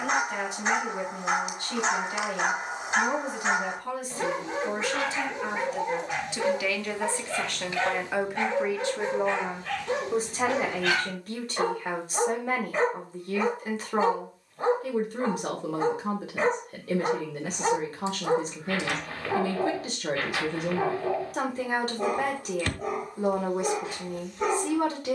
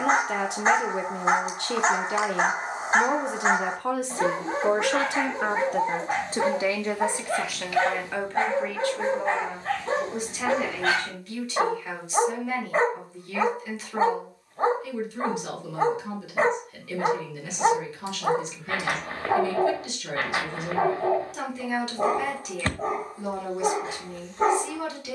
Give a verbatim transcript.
not dare to meddle with me while the chief lay dying, nor was it in their policy, for a short time after that, to endanger the succession by an open breach with Laura, whose tender age and beauty held so many of the youth in thrall. Hayward threw himself among the combatants, and imitating the necessary caution of his companions, he made quick discharges with his own weapon. Something out of the bed, dear, Lorna whispered to me. See what it is.